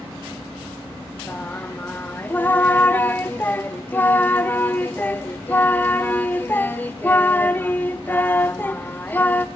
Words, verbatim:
(no speech)